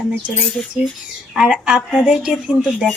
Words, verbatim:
আমি চলে গেছি আর আপনাদেরকে কিন্তু দেখ